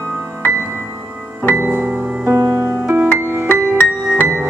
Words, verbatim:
(no speech)